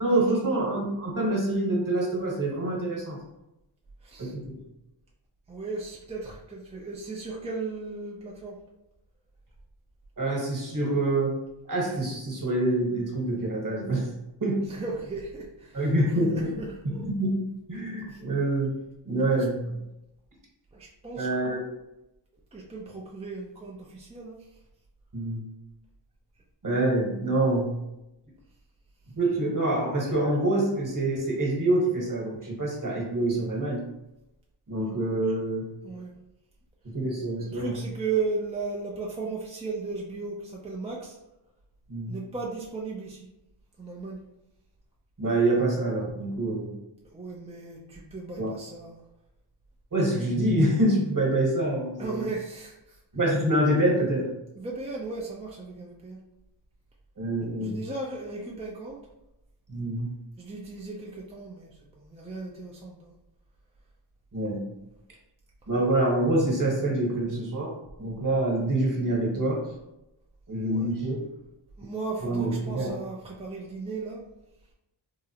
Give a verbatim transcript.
Non, franchement, en, en termes de la série de, de Last of Us, elle est vraiment intéressante. Pas critique. Ouais, c'est peut-être. peut-être- C'est sur quelle plateforme? Ah, c'est sur. euh, Ah, c'était c'est sur les, des trucs de piratage. Ok. Euh, ouais. Je pense Euh, que je peux me procurer un compte officiel, hein. ouais, non. Peut que- Non, parce qu'en gros, c'est c'est- c'est H B O qui fait ça. Donc, je sais pas si tu as H B O ici en Allemagne. Donc, euh, Ouais. c'est que des séries Le sur truc, eux. c'est que la, la plateforme officielle de H B O qui s'appelle Max n'est pas disponible ici, en Allemagne. Bah, il n'y a pas ça alors. Du coup, euh, Ouais, mais tu peux bon. bypass ça. Ouais, c'est ce que je dis. Tu peux bypass ça, hein. C'est- Ouais. Bah, si tu mets un V P N, peut-être. V P N, ouais, ça marche avec un V P N. Euh, J'ai euh, déjà ré- récupéré un compte. hmm, Je l'ai utilisé quelques temps, mais c'est bon. Il n'y a rien d'intéressant dedans. ouais. Bah, voilà, en gros, c'est ça, c'est ça que j'ai prévu ce soir. Donc là, dès que je finis avec toi, je vais me Ouais. boucher. Moi, Faire un faudrait que je pense documentaire. à préparer le dîner là.